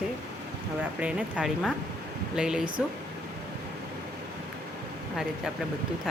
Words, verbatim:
છે. હવે આપણે એને થાળીમાં લઈ લઈશું. આ રીતે આપણે બધું